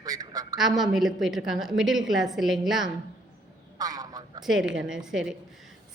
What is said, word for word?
ஆமாம், மில்லுக்கு போயிட்டுருக்காங்க. மிடில் கிளாஸ் இல்லைங்களா? சரி கண்ணு, சரி.